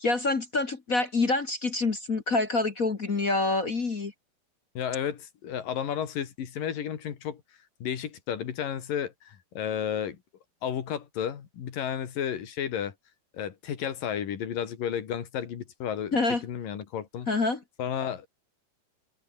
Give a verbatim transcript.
Ya sen cidden çok ya, iğrenç geçirmişsin K Y K'daki o günü ya. İyi. Ya evet, e, adamlardan sayıs- istemeye çekindim çünkü çok değişik tiplerdi. Bir tanesi e, avukattı. Bir tanesi şey de e, tekel sahibiydi. Birazcık böyle gangster gibi tipi vardı. Çekindim yani, korktum. Hı hı. Sonra